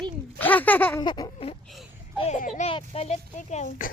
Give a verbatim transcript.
ping. Eh, le, colette ikaw.